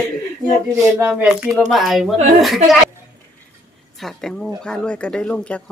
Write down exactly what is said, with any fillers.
เนี่ยที่เรียนมาแม่ชีเรามาไอ้หมดค่ะแตงโมพารวยก็ได้ลงจาก